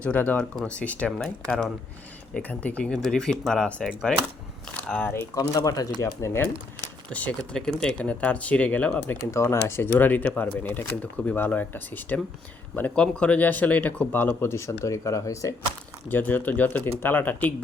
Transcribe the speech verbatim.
জোড়া দেওয়ার কোনো সিস্টেম নাই, কারণ এখান থেকে কিন্তু রিফিট মারা আছে একবারে। আর এই কম দামাটা যদি আপনি নেন তো সেক্ষেত্রে কিন্তু এখানে তার ছিঁড়ে গেলেও আপনি কিন্তু অনায়াসে জোড়া দিতে পারবেন। এটা কিন্তু খুবই ভালো একটা সিস্টেম, মানে কম খরচে আসলে এটা খুব ভালো পজিশন তৈরি করা হয়েছে। যত যত যতদিন তালাটা টিকবে